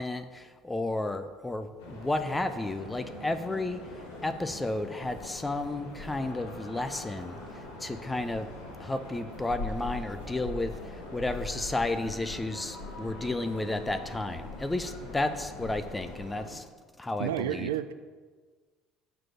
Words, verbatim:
or or what have you. Like every episode had some kind of lesson to kind of help you broaden your mind or deal with whatever society's issues we're dealing with at that time. At least that's what I think, and that's how I no, believe. You're, you're